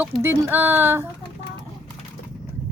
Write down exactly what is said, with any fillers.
din ah.